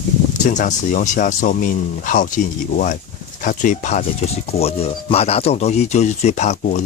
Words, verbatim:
正常使用下寿命耗尽以外，它最怕的就是过热。马达这种东西就是最怕过热。